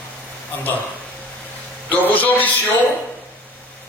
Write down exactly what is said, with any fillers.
Dans vos ambitions,